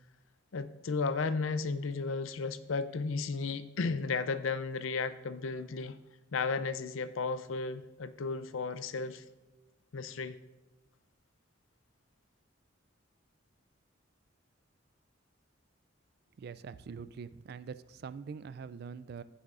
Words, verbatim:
Uh, through awareness, individuals respect easily rather than reactably. The awareness is a powerful uh, tool for self mystery. Yes, absolutely. And that's something I have learned that